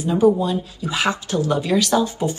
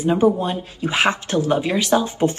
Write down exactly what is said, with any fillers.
Number one, you have to love yourself before